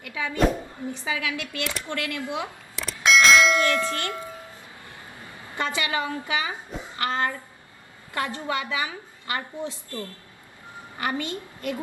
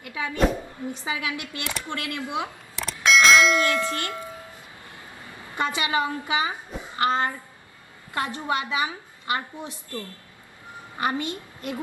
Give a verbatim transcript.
এটা আমি মিক্সার গ্রাইন্ডারে পেস্ট করে নেব। আর নিয়েছি কাঁচা লঙ্কা আর কাজু বাদাম আর পোস্ত। আমি এগুলো